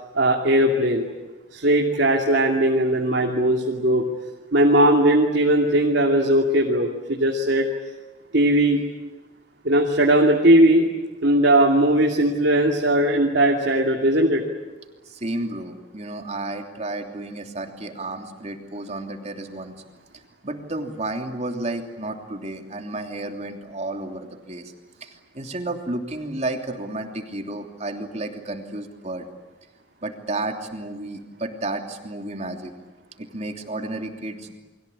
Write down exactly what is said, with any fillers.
uh, aeroplane, straight crash landing, and then my bones broke. My mom didn't even think I was okay, bro. She just said, T V, you know, shut down the T V, and uh, movies influenced our entire childhood, isn't it? Same, bro. You know, I tried doing S R K arm split pose on the terrace once, but the wind was like not today, and my hair went all over the place. Instead of looking like a romantic hero, I looked like a confused bird. But that's movie, but that's movie magic. It makes ordinary kids